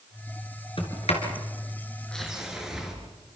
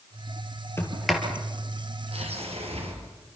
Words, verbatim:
(no speech)